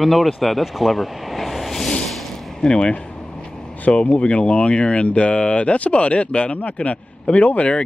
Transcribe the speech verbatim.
I noticed that. That's clever. Anyway, so moving it along here, and uh, that's about it, man. I'm not gonna, I mean, over there